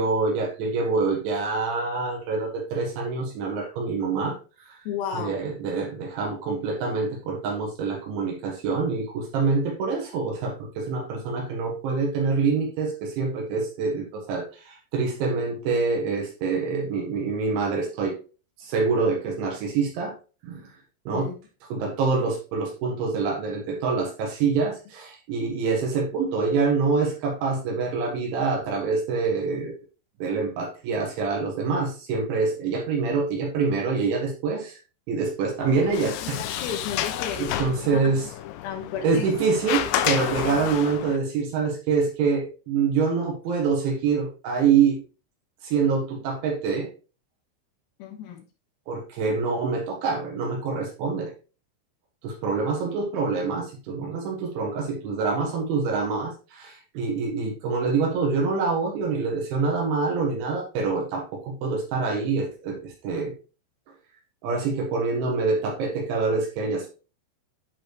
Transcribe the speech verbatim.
Yo ya, ya llevo ya alrededor de tres años sin hablar con mi mamá. Guau. Eh, de deja completamente cortamos de la comunicación y justamente por eso, o sea, porque es una persona que no puede tener límites, que siempre que este, o sea, tristemente, este, mi mi mi madre estoy seguro de que es narcisista, ¿no? Mm. Junta todos los los puntos de la de de todas las casillas, y y ese es el punto. Ella no es capaz de ver la vida a través de de la empatía hacia los demás. Siempre es ella primero, ella primero y ella después, y después también ella. Sí, no sé Entonces, tan es fuerte. difícil, pero llegar al momento de decir: "¿Sabes qué? Es que yo no puedo seguir ahí siendo tu tapete" Ujú. "porque no me toca, güey, no me corresponde. Tus problemas son tus problemas, y tus broncas son tus broncas, y tus dramas son tus dramas". Y y y como les digo a todos, yo no la odio, ni le deseo nada malo, ni nada, pero tampoco puedo estar ahí, este este, ahora sí que poniéndome de tapete cada vez que ella